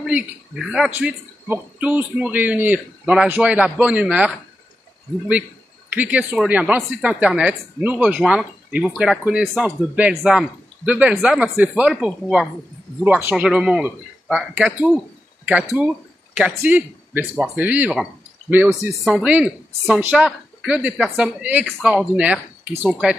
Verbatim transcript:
publique gratuite pour tous nous réunir dans la joie et la bonne humeur. Vous pouvez cliquer sur le lien dans le site internet, nous rejoindre et vous ferez la connaissance de belles âmes. De belles âmes assez folles pour pouvoir vouloir changer le monde. Euh, Katou, Katou, Cathy, l'espoir fait vivre. Mais aussi Sandrine, Sancha, que des personnes extraordinaires qui sont prêtes